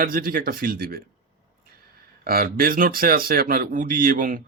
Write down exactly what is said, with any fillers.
Energetic একটা feel দিবে। আর base নোটসে আছে আপনার উডি এবং